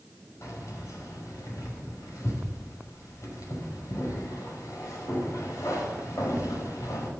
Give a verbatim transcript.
(no speech)